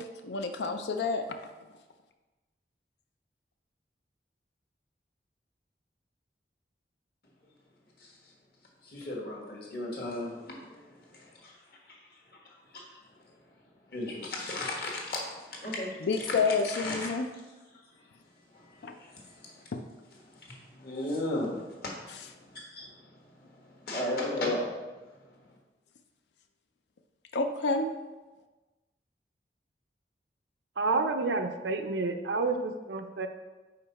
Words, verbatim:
when it comes to that. You said around Thanksgiving time. Interesting. Okay. Big sad season. Yeah. Okay. I already had a statement. I was just gonna say